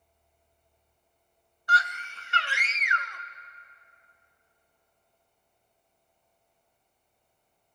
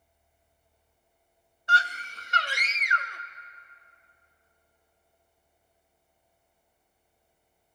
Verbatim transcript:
(no speech)